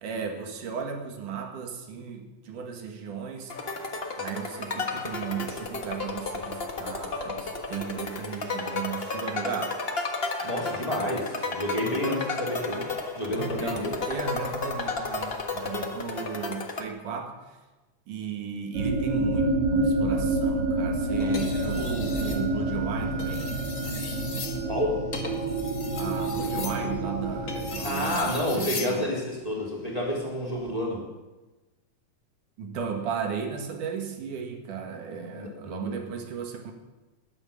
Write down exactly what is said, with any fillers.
É, você olha para os mapas assim de uma das regiões, aí você vê que tem um monte de lugar para você visitar, aí você tem outra região, você chegou a jogar? Nossa, demais. Joguei bem antes de saber tudo. Joguei no Não, eu Play. tenho no Play quatro e ele tem muito, muita exploração, cara. Você, você jogou o Blood and Wine também? Qual? A Blood and Wine lá da Ah, não, eu peguei as D L Cs todas. Eu peguei a versão com o jogo do ano. Então, eu parei nessa D L C aí, cara. É, logo depois que você